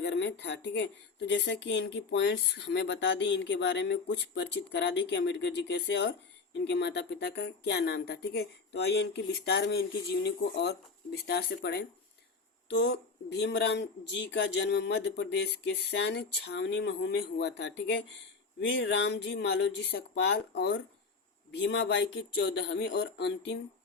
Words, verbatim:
सागर में था। ठीक है, तो जैसा कि इनकी पॉइंट्स हमें बता दी, इनके बारे में कुछ परिचित करा दी कि अम्बेडकर जी कैसे और इनके माता पिता का क्या नाम था। ठीक है, तो आइए इनकी विस्तार में इनकी जीवनी को और विस्तार से पढ़ें। तो भीमराव जी का जन्म मध्य प्रदेश के सैन्य छावनी महू में हुआ था। ठीक है, वीर रामजी मालोजी सकपाल और भीमाबाई की चौदहवीं और अंतिम